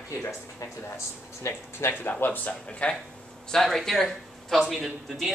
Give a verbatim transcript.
I P address to connect to that, to connect to that website. Okay, so that right there tells me that the D N S